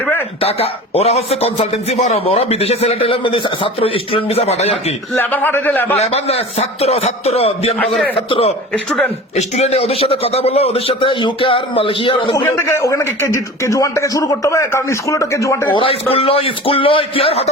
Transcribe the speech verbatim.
টাকা ওরা হচ্ছে কনসালটেন্সি ফার্ম, ওরা বিদেশে ছেলে টেলে ছাত্র স্টুডেন্ট ভিসা পাঠায় আর কি। লেবার পাঠাইছে, লেবার না ছাত্র, ছাত্র দিয়ান বাজার ছাত্র স্টুডেন্ট স্টুডেন্ট ওদের সাথে কথা বলো, ওদের সাথে ইউকে আর মালয়েশিয়া ওখান থেকে ওখানে কেজি ওয়ান থেকে শুরু করতে হবে, কারণ স্কুলে তো কেজি ওয়ান থেকে ওরা স্কুল নয় স্কুল নয় তুই আর